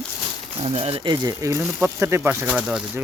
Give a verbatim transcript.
এই যে এগুলো কিন্তু প্রত্যেকটাই পাঁচ টাকা দেওয়া আছে।